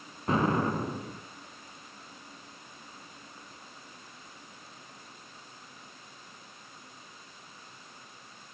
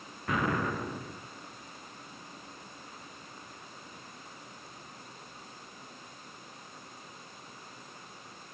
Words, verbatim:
(no speech)